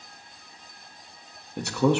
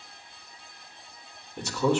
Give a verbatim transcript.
It's close